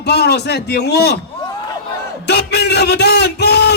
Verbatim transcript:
Bang lo saya tiang wo. Dot min Ramadan bang.